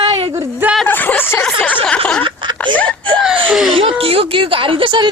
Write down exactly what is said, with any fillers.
Ay, guarda. Io, io, io,